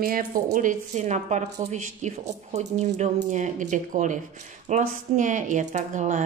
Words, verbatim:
Je po ulici, na parkovišti, v obchodním domě, kdekoliv. Vlastně je takhle